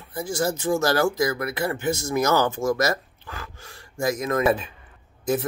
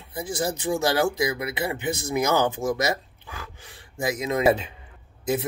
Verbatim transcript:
I just had to throw that out there, but it kind of pisses me off a little bit that, you know, if